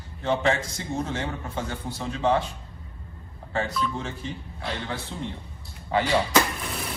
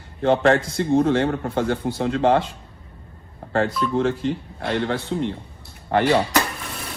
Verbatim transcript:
Eu aperto e seguro, lembra? Para fazer a função de baixo. Aperto e seguro aqui, aí ele vai sumir, ó. Aí, ó,